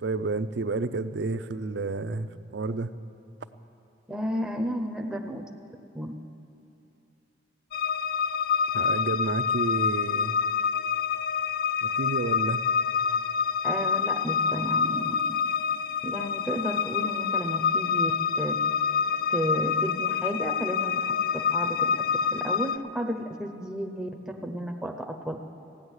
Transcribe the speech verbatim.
طيب انت بقالك قد ايه في ال- في الحوار ده؟ آه، يعني نقدر نقول ست شهور. جاب معاكي نتيجة ولا؟ آه لا لسه يعني. يعني تقدر تقول إن أنت لما تيجي ت- ت- تبني حاجة فلازم تحط قاعدة الأساس في الأول، فقاعدة الأساس دي هي بتاخد منك وقت أطول.